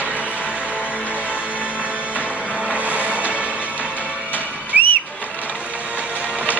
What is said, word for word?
(no speech)